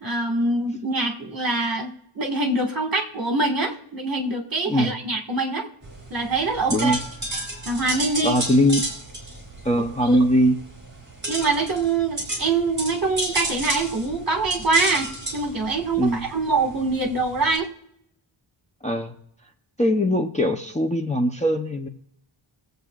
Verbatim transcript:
um, nhạc là định hình được phong cách của mình á, định hình được cái thể ừ. loại nhạc của mình á, là thấy rất là ok. À, Hòa Minzy. Hòa Minzy. Ờ, Hòa Minzy. Nhưng mà nói chung em nói chung ca sĩ này em cũng có nghe qua, nhưng mà kiểu em không có ừ. phải hâm mộ cuồng nhiệt đồ đó anh. Ờ, thế vụ kiểu Subin Hoàng Sơn này